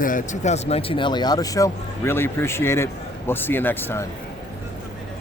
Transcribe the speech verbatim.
The two thousand nineteen L A Auto Show. Really appreciate it. We'll see you next time.